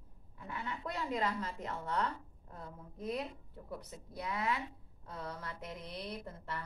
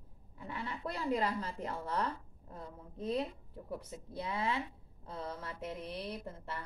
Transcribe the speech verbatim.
Anak-anakku yang dirahmati Allah, eh, mungkin cukup sekian eh, materi tentang